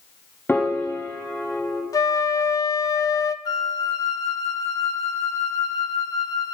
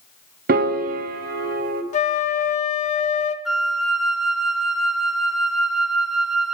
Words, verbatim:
(no speech)